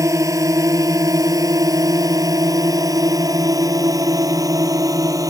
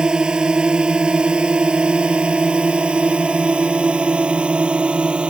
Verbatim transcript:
(no speech)